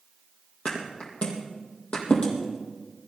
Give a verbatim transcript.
(no speech)